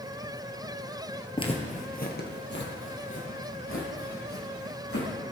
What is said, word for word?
(no speech)